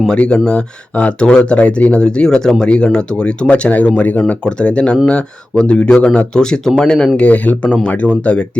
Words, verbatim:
ಮರಿಗಣ್ಣ ತಗೊಳ್ಳೋ ಥರ ಇದ್ರಿ ಏನಾದರೂ ಇದ್ರಿ ಇವ್ರ ಹತ್ರ ಮರಿಗಣ್ಣ ತಗೋರಿ, ತುಂಬ ಚೆನ್ನಾಗಿರೋ ಮರಿಗಣ್ಣ ಕೊಡ್ತಾರೆ ಅಂತ ನನ್ನ ಒಂದು ವಿಡಿಯೋಗಳನ್ನ ತೋರಿಸಿ ತುಂಬಾ ನನಗೆ ಹೆಲ್ಪನ್ನು ಮಾಡಿರುವಂಥ ವ್ಯಕ್ತಿ